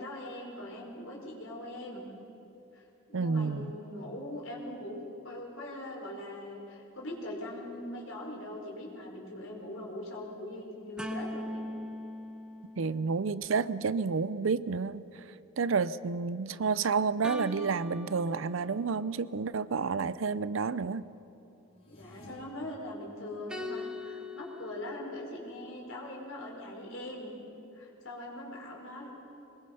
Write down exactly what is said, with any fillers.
Sao em, rồi em cũng có chị dâu em. Ừ. Nhưng mà ngủ em ngủ có, có gọi là có biết trời trăng mây gió gì đâu, chỉ biết là bình thường em ngủ là ngủ sâu, ngủ như, như chết luôn ấy. Thì ngủ như chết, chết như ngủ không biết nữa. Thế rồi sau, sau hôm đó là đi làm bình thường lại mà đúng không, chứ cũng đâu có ở lại thêm bên đó nữa. Dạ sau đó nói là bình thường, nhưng mà mắc cười lắm, em kể chị nghe cháu em nó ở nhà với em, sau em mới bảo nó